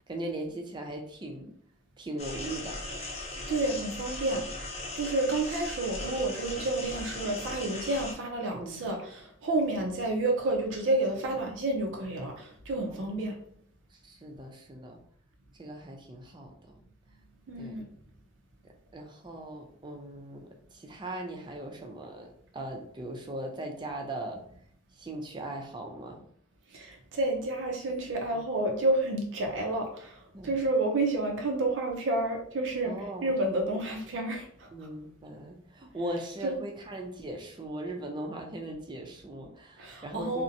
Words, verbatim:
感觉联系起来还挺挺容易的。对，很方便。就是刚开始我跟我这个教练是发邮件发了两次，后面再约课就直接给他发短信就可以了，就很方便。是的，是的，这个还挺好的。嗯。然后，嗯，其他你还有什么呃，比如说在家的兴趣爱好吗？在家兴趣爱好就很宅了，就是我会喜欢看动画片儿，就是日本的动画片儿。明白，我是会看解说，日本动画片的解说，然后就